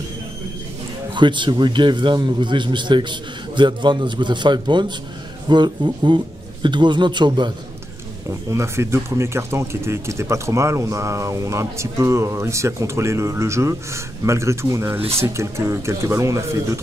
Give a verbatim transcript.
which we gave them with these mistakes the advantage with the five points, it was not so bad. On a fait deux premiers cartons qui étaient, qui étaient pas trop mal, on a, on a un petit peu réussi à contrôler le, le jeu. Malgré tout, on a laissé quelques, quelques ballons, on a fait deux